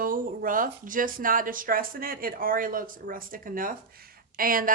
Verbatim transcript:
so rough, just not distressing it. It already looks rustic enough. And